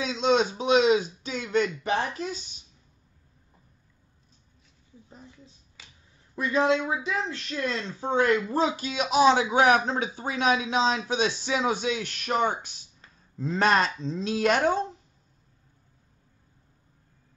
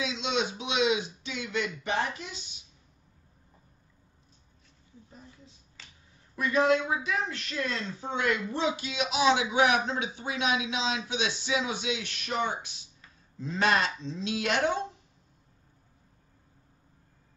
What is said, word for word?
Saint Louis Blues, David Backes. Backes. We got a redemption for a rookie autograph, number to three ninety-nine for the San Jose Sharks, Matt Nieto.